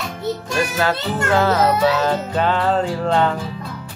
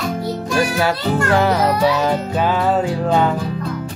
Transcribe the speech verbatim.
tresnaku bakal ilang.